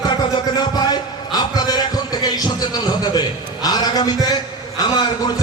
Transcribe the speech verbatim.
যাতে না পায় আপনাদের এখন থেকেই সচেতন হতে হবে। আর আগামীতে আমার